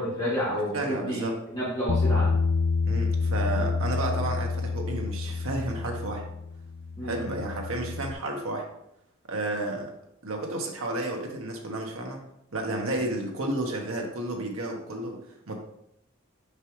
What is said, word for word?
وتراجع او راجع بالظبط. في نبذه بسيطه عنها. مم. فانا بقى طبعا قاعد فاتح بقي ومش فاهم حرف واحد. حلو مم. بقى، يعني حرفيا مش فاهم حرف واحد. آه لو كنت بصيت حواليا ولقيت الناس كلها مش فاهمه، لا ده هنلاقي كله شغال، كله بيجاوب، كله